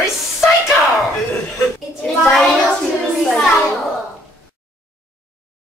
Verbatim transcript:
Recycle! It's vital to recycle.